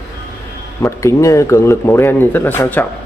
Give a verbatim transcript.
Mặt kính cường lực màu đen thì rất là sang trọng.